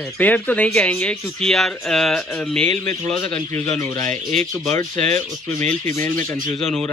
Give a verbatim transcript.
Pair तो नहीं कहेंगे क्योंकि यार आ, आ, मेल में थोड़ा सा कंफ्यूजन हो रहा है। एक बर्ड्स है उसमें मेल फीमेल में कंफ्यूजन हो रहा है।